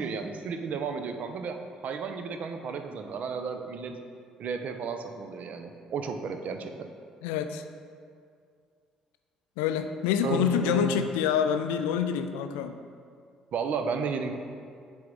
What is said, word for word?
yani sürekli devam ediyor kanka ve hayvan gibi de kanka para kazanıyorlar. Hala da millet R P falan satın alıyor yani. O çok garip gerçekten. Evet. Öyle. Neyse konuştuk, canım çekti ya. Ben bir LoL gireyim kanka. Vallahi ben de gelin